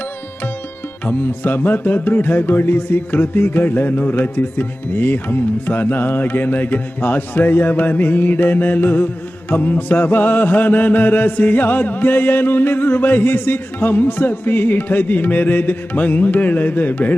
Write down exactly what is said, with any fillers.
ಹಂಸಮತ ದೃಢಗೊಳಿಸಿ ಕೃತಿಗಳನ್ನು ರಚಿಸಿ ನೀ ಹಂಸನಾಯನಗೆ ಆಶ್ರಯವ ನೀಡೆನಲು ಹಂಸವಾಹನ ನರಸಿಯಾಜ್ಞೆಯನ್ನು ನಿರ್ವಹಿಸಿ ಹಂಸಪೀಠದಿ ಮೆರೆದೆ ಮಂಗಳದ ಬೆಳ